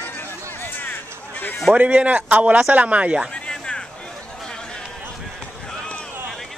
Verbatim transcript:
Bori viene a volarse la malla.